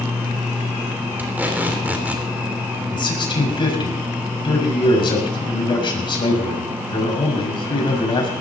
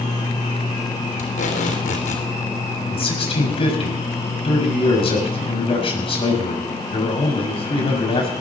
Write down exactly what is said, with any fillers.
In sixteen fifty, thirty years after the introduction of slavery, there were only three hundred Africans